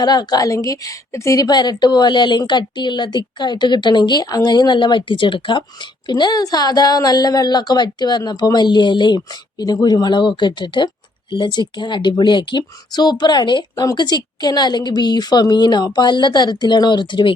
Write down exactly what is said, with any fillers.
ാക്കുക അല്ലെങ്കിൽ ഇത്തിരി പരട്ട് പോലെ അല്ലെങ്കിൽ കട്ടിയുള്ള തിക്കായിട്ട് കിട്ടണമെങ്കിൽ അങ്ങനെ നല്ല വറ്റിച്ചെടുക്കാം. പിന്നെ സാധാ നല്ല വെള്ളമൊക്കെ വറ്റി വന്നപ്പോൾ മല്ലിയിലയും പിന്നെ കുരുമുളകൊക്കെ ഇട്ടിട്ട് നല്ല ചിക്കൻ അടിപൊളിയാക്കി. സൂപ്പറാണ്. നമുക്ക് ചിക്കൻ അല്ലെങ്കിൽ ബീഫോ മീനോ പല തരത്തിലാണ് ഓരോരുത്തർ